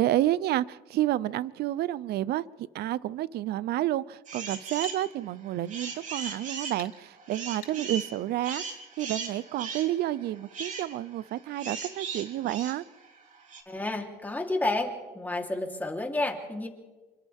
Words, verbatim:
Để ý á nha, khi mà mình ăn trưa với đồng nghiệp á, thì ai cũng nói chuyện thoải mái luôn, còn gặp sếp á, thì mọi người lại nghiêm túc hơn hẳn luôn á bạn. Bạn ngoài cái việc lịch sự ra á, thì bạn nghĩ còn cái lý do gì mà khiến cho mọi người phải thay đổi cách nói chuyện như vậy hả? À, có chứ bạn. Ngoài sự lịch sự á nha, thì nhiều